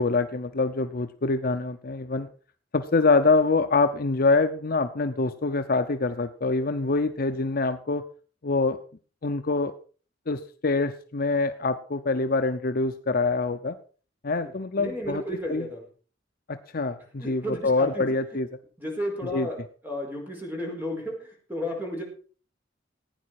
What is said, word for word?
बोला कि मतलब जो भोजपुरी गाने होते हैं इवन सबसे ज़्यादा वो आप एन्जॉय ना अपने दोस्तों के साथ ही कर सकते हो। इवन वही थे जिनने आपको वो उनको उस टेस्ट में आपको पहली बार इंट्रोड्यूस कराया होगा, हैं? तो नहीं, मतलब नहीं, मैंने बहुत खुद ही ही कर सही। लिया था। अच्छा, जी, वो मतलब तो और स्टार्टिंग बढ़िया से चीज़ है। जैसे थोड़ा जी, जी। अ, यूपी से जुड़े हुए लोग हैं, तो वहाँ पे मुझे